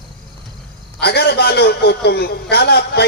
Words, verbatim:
अगर बालों को तुम काला